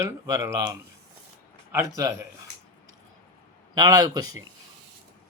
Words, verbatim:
வரலாம். அடுத்ததாக நாலாவது கொஸ்டின்,